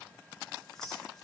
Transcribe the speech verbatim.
(no speech)